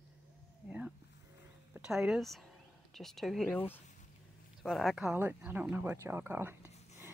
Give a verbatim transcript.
Yeah, potatoes, just two hills. That's what I call it. I don't know what y'all call it.